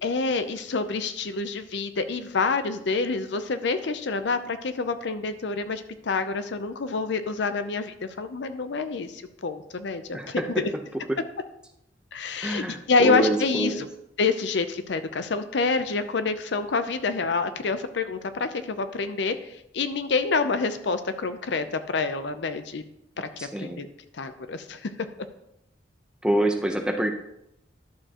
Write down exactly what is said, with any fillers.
É, e sobre estilos de vida, e vários deles você vê questionando: "Ah, pra que que eu vou aprender teorema de Pitágoras se eu nunca vou ver usar na minha vida?" Eu falo: "Mas não é esse o ponto, né, de aprender." E aí eu acho que Pois, é isso, pois. desse jeito que tá a educação, perde a conexão com a vida real. A criança pergunta: "Pra que que eu vou aprender?" E ninguém dá uma resposta concreta pra ela, né, de pra que aprender Sim. Pitágoras. Pois, pois, até por